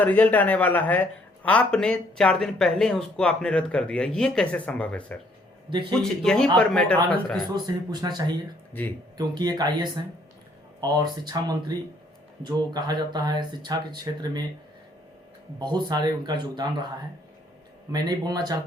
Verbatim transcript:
Result आने वाला है, आपने चार दिन पहले ही उसको आपने रद्द कर दिया, ये कैसे संभव है सर? देखिए कुछ तो यहीं पर मैटर फंस रहा है। किशोर से ही पूछना चाहिए जी, क्योंकि एक आई ए एस हैं और शिक्षा मंत्री जो कहा जाता है शिक्षा के क्षेत्र में बहुत सारे उनका योगदान रहा है। मैं नहीं बोलना चाहता